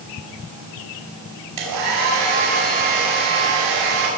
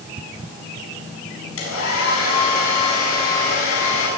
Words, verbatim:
(no speech)